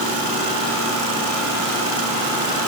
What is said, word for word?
(no speech)